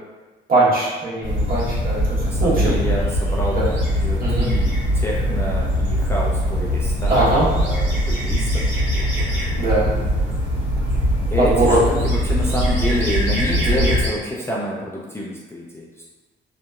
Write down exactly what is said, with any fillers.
панч, не панч, а то есть в общем, я собрал да. mm-hmm. техно и хаус плейлиста ага. плейлистов. Да. И вообще на самом деле на них делается вообще вся моя продуктивность, по идее.